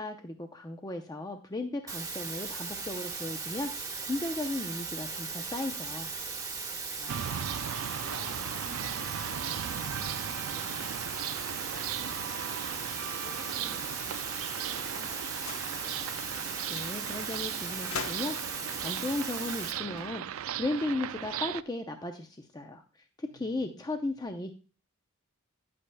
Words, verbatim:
그리고 광고에서 브랜드 강점을 반복적으로 보여주면 긍정적인 이미지가 점차 쌓이죠. 네, 그런 점이 궁금하시군요. 안 좋은 경험이 있으면 브랜드 이미지가 빠르게 나빠질 수 있어요. 특히 첫인상이